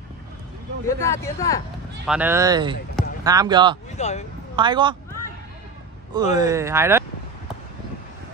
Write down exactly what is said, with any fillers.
Tiến ra, tiến ra. Phan ơi, ham kìa. Hay quá. Ui, hay đấy.